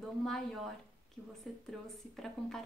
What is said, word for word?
do maior que você trouxe para compartilhar.